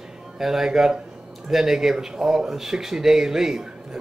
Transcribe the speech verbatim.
And I got, then they gave us all a sixty day leave.